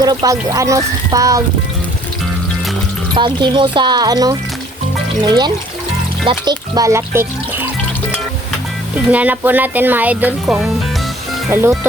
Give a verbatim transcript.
Pero pag ano, pag pag himo sa ano, ano yan? Latik ba? Latik. Tignan na po natin mga idol kung naluto.